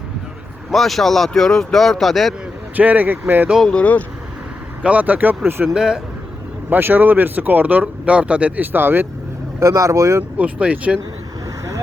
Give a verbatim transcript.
Maşallah diyoruz. dört adet çeyrek ekmeğe doldurur. Galata Köprüsü'nde başarılı bir skordur. dört adet istavrit Ömer Boyun usta için